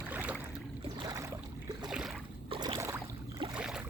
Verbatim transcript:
(no speech)